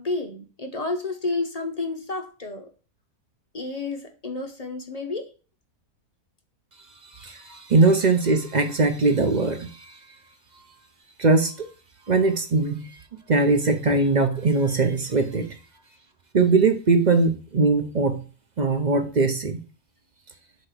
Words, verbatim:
pain. It also steals something softer. Is innocence, maybe? Innocence is exactly the word. Trust, when it carries a kind of innocence with it. You believe people mean what, uh, what they say.